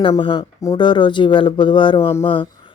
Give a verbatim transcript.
నమః. మూడో రోజు ఇవాళ బుధవారం. అమ్మ